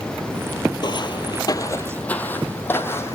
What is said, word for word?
(no speech)